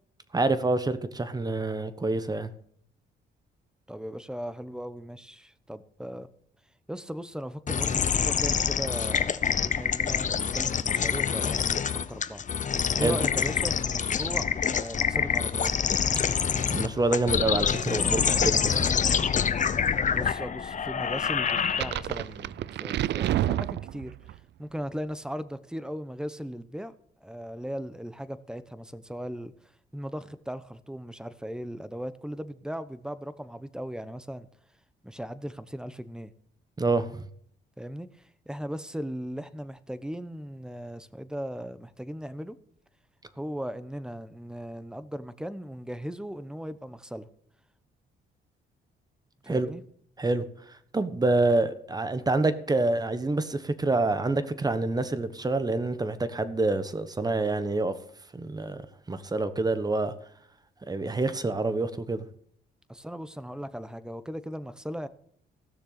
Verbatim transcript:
عارف، اه شركة شحن آه، كويسة يعني. طب يا باشا حلو قوي ماشي. طب آه، يا اسطى بص انا بفكر برضه في مشروع تاني كده، بما اننا يعني بنتكلم في المشاريع فنفكر بعض. ايه حلو. رأيك يا باشا في مشروع آه، مغسلة عربيات؟ المشروع ده جامد قوي على فكرة ومربح جدا. يس بص في مغاسل بتتباع مثلا في في في اماكن كتير. ممكن هتلاقي ناس عارضه كتير قوي مغاسل للبيع، آه، اللي هي ال- الحاجه بتاعتها مثلا، سواء ال- المضخ بتاع الخرطوم، مش عارفه ايه الادوات، كل ده بيتباع وبيتباع برقم عبيط قوي، يعني مثلا مش هيعدي الخمسين الف جنيه. اه. فاهمني؟ احنا بس اللي احنا محتاجين آه، اسمه ايه ده، محتاجين نعمله هو اننا ن- نأجر مكان ونجهزه ان هو يبقى مغسله. فاهمني؟ حلو. حلو. طب آه، ع- انت عندك آه، عايزين بس فكرة، عندك فكرة عن الناس اللي بتشتغل، لان انت محتاج حد ص- صنايعي يعني يقف في المغسلة وكده، اللي هو هيغسل عربيات وكده. اصل انا بص انا هقول لك على حاجه، هو كده كده المغسله